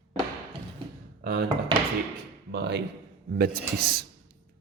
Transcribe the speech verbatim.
And I can take my mid piece.